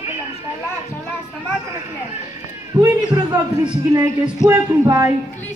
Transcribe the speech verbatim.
Καλά, καλά, σταμάτα με κλαις. Πού είναι οι προδόπιτες οι γυναίκες, πού έχουν πάει?